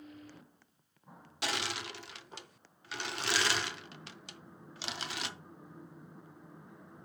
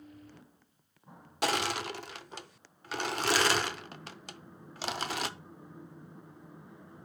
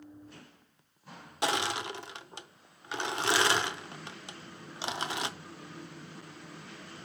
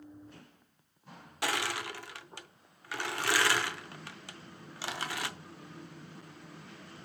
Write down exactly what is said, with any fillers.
(no speech)